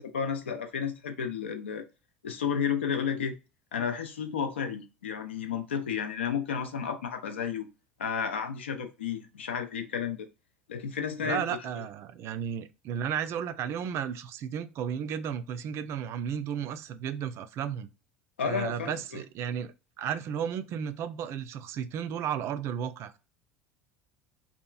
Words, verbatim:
تحبها وناس لا. في ناس تحب ال... ال... السوبر هيرو كده، يقول لك ايه، انا بحس صوته واقعي يعني منطقي، يعني انا ممكن مثلا اطمح ابقى زيه، آه عندي شغف بيه، مش عارف ايه الكلام ده. لكن في ناس لا تانية لا بت... آه يعني اللي انا عايز اقول لك عليهم الشخصيتين قويين جدا وكويسين جدا وعاملين دور مؤثر جدا في افلامهم. اه لا لا، آه بس فاهمك. يعني عارف اللي هو ممكن نطبق الشخصيتين دول على ارض الواقع.